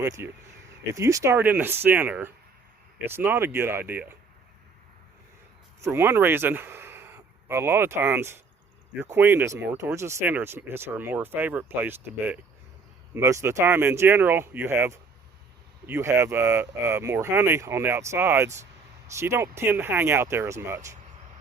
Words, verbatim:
with you. If you start in the center, it's not a good idea. For one reason, a lot of times your queen is more towards the center. It's, it's her more favorite place to be. Most of the time, in general, you have you have uh, uh, more honey on the outsides. She don't tend to hang out there as much.